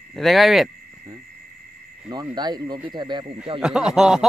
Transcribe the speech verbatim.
ได้ไงเม็ดนอนได้รวมที่แทบแบบผมเจ้าอยู่